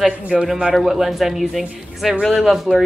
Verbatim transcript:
I can go no matter what lens I'm using because I really love blurry